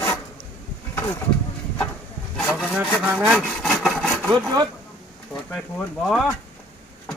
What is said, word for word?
เราทำงานจะทางนั้นหยุดหยุดตรวจไปพูนบอ